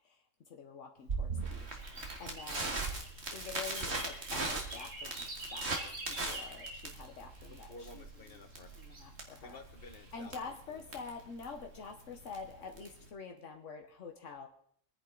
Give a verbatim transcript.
And so they were walking towards the beach. And then it was already like five bathrooms back before she had a bathroom that Poor woman cleaning up her. After her. They must have been in and Jasper said, no, but Jasper said at least three of them were at hotel